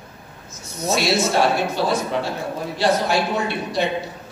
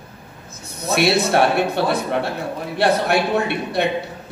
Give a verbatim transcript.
sales target for this product. Yeah, so I told you that